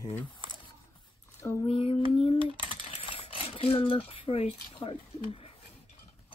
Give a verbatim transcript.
Mm-hmm. So we, we need to look for his partner.